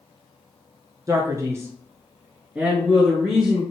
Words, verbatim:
Socrates. And will the reason